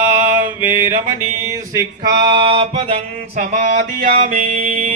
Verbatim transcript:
वेरमणी सिक्खापदं समादियामि।